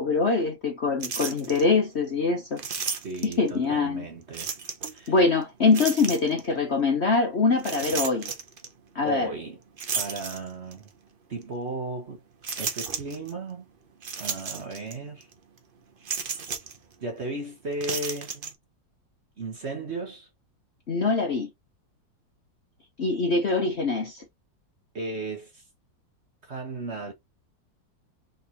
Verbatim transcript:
pero este, con, con intereses y eso. Sí, qué genial. Totalmente. Bueno, entonces me tenés que recomendar una para ver hoy. A hoy, ver. Hoy, para tipo este clima, a ver. ¿Ya te viste Incendios? No la vi. ¿Y, y de qué origen es? Es cana...